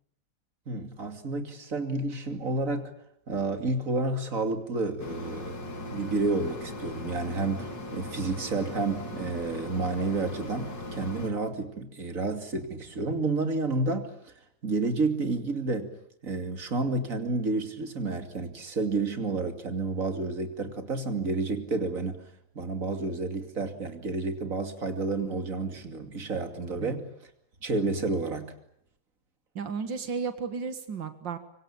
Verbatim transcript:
Hımm. Aslında kişisel gelişim olarak, eee, ilk olarak sağlıklı, eee, bir birey olmak istiyorum. Yani hem, eee, fiziksel hem, eee, manevi açıdan kendimi rahat etme eee, rahat hissetmek istiyorum. Bunların yanında gelecekle ilgili de, eee, şu anda kendimi geliştirirsem eğer ki, yani, kişisel gelişim olarak kendime bazı özellikler katarsam gelecekte de bana bana bazı özellikler, yani, gelecekte bazı faydalarının olacağını düşünüyorum iş hayatımda ve çevresel olarak. Ya önce şey yapabilirsin bak bak.